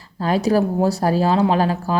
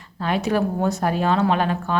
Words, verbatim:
ஞாயிற்றுக்கிழமை போகும்போது சரியான மழை. ஆனால் கா